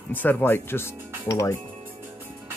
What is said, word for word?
instead of like just, or like